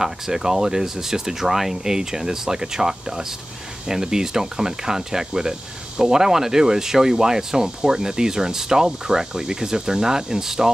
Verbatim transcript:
toxic. All it is is just a drying agent. It's like a chalk dust, and the bees don't come in contact with it. But what I want to do is show you why it's so important that these are installed correctly, because if they're not installed